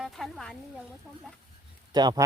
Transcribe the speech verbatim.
คันหวานนี่ยังไม่ชมนะจะเอา